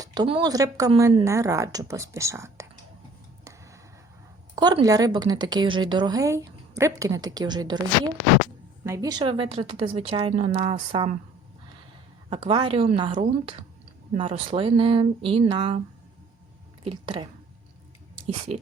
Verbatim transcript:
тому з рибками не раджу поспішати. Корм для рибок не такий вже й дорогий, рибки не такі вже й дорогі. Найбільше ви витратите, звичайно, на сам акваріум, на ґрунт, на рослини і на фільтри і світло.